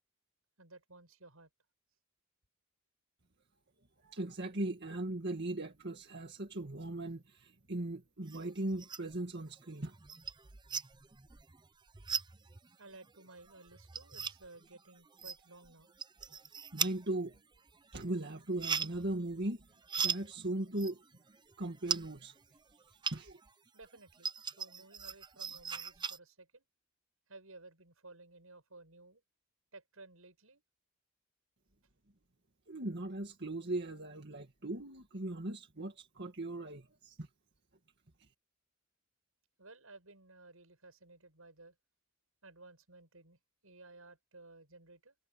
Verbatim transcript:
and that wants your heart. Exactly, and the lead actress has such a warm and inviting presence on screen. I'll add to my uh, list too. It's uh, getting quite long now. Mine too will have to have another movie that soon to compare notes. Definitely. So, moving away from uh, movies for a second, have you ever been following any of our new tech trend lately? Not as closely as I would like to, to be honest. What's caught your eye? Well, I've been uh, really fascinated by the advancement in A I art uh, generator.